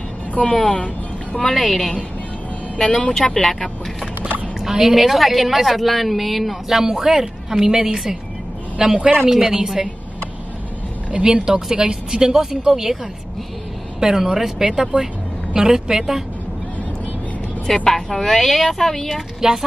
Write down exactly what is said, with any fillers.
como, ¿cómo le diré? Dando mucha placa, pues. Ay, y menos eso, aquí en Mazatlán, menos. La mujer a mí me dice. La mujer a mí sí, me dice. Es bien tóxica. Yo sí tengo cinco viejas, pero no respeta, pues. No respeta. Se pasa. Ella ya sabía. Ya sabía.